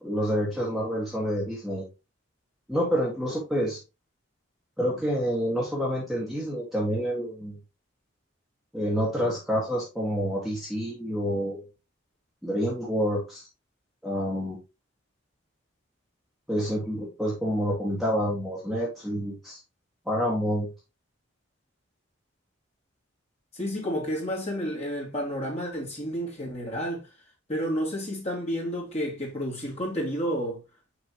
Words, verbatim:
los derechos Marvel son de Disney. No, pero incluso pues creo que no solamente en Disney, también en, en otras casas como D C o DreamWorks, um, pues, pues como lo comentábamos, Netflix, Paramount. Sí, sí, como que es más en el, en el panorama del cine en general, pero no sé si están viendo que, que producir contenido